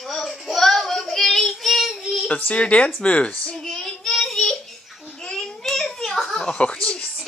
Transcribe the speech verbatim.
Whoa, whoa, I'm getting dizzy. Let's see your dance moves. I'm getting dizzy. I'm getting dizzy. Oh, jeez.